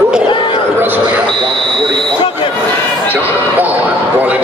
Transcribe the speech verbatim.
Russell, one forty-five. John Vaughn.